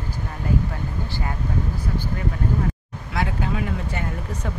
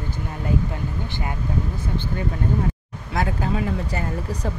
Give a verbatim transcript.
Like பண்ணுங்க, share பண்ணுங்க, subscribe பண்ணுங்க. மறக்காம நம்ம சேனலுக்கு சப்